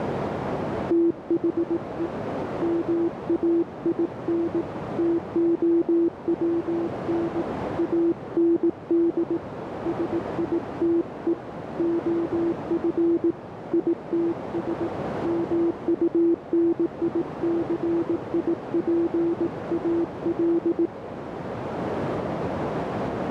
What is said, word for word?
(no speech)